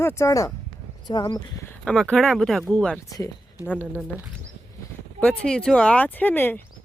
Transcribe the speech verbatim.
ચણા જો આમાં આમાં ઘણા બધા ગુવાર છે નાના નાના. પછી જો આ છે ને